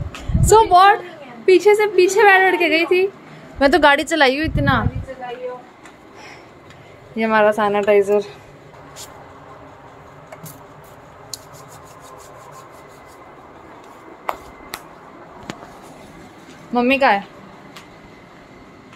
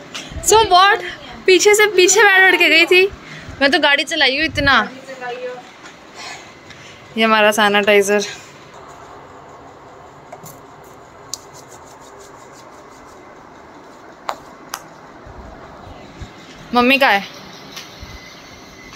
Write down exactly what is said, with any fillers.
So so what, पीछे से पीछे बैठ बैठ के गई थी। मैं तो गाड़ी चलाई हूँ इतना। ये हमारा सैनिटाइजर। मम्मी का है।